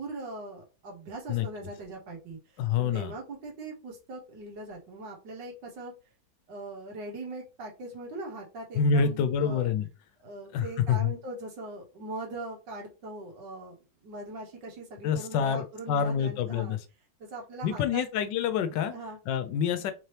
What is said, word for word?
भरपूर अ, अभ्यास असतो त्याचा नक्कीच. त्याच्या पाठी. पण हो ना. तेव्हा कुठे ते पुस्तक लिहिलं जातं. मग आपल्याला एक कसं अ, रेडीमेड पॅकेज मिळतो ना हातात एकदम मिळतो. अ, बरोबर आहे ना. अ, ते काय म्हणतो जसं मध काढतो अ, मधमाशी कशी तर सगळीकडून गोळा सार करून सार मध मिळतो आणतं आपल्याला हां, तसं. तसं आपल्याला मी पण हेच हातात ऐकलेलं बरं का. हां. अ, मी असा